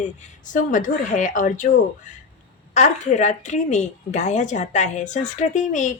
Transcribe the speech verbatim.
सो मधुर है और जो अर्धरात्रि में गाया जाता है। संस्कृति में